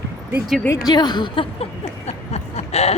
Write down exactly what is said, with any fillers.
Video, video.